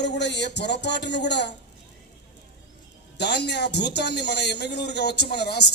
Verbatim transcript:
కూడా ఏ పొరపాటును కూడా దాన్ని ఆ భూతాన్ని మన ఎమ్మిగనూరు కావచ్చు, మన రాష్ట్ర